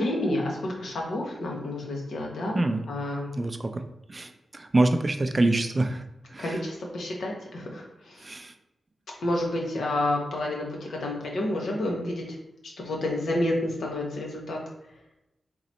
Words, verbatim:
времени, а сколько шагов нам нужно сделать, да? М, А, вот сколько. Можно посчитать количество. количество посчитать. Может быть, а, половина пути, когда мы пройдем, мы уже будем видеть, что вот они заметно становится результат.